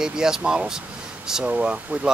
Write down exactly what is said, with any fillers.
A B S models. So uh, we'd love